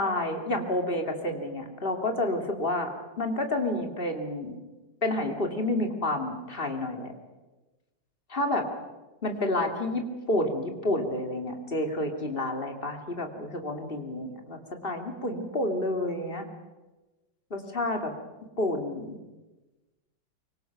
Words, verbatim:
ใช่อย่างโอเบกับเซนอย่างเงี้ยเราก็จะรู้สึกว่ามันก็จะมีเป็นเป็นอาหารญี่ปุ่นที่ไม่มีความไทยหน่อยแหละถ้าแบบมันเป็นร้านที่ญี่ปุ่นญี่ปุ่นเลยอะไรเงี้ยเจเคยกินร้านอะไรเปล่าที่แบบรู้สึกว่ามันดีอะไรเงี้ยแบบสไตล์ญี่ปุ่นญี่ปุ่นเลยอย่างเงี้ยรสชาติแบบญี่ปุ่น